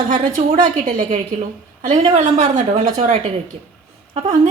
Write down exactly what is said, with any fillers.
സാധാരണ ചൂടാക്കിയിട്ടല്ലേ കഴിക്കുള്ളൂ, അല്ലെങ്കിൽ പിന്നെ വെള്ളം പാർന്നിട്ട് വെള്ളച്ചോറായിട്ട് കഴിക്കും. അപ്പോൾ അങ്ങനെ